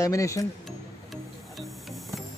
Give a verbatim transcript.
lamination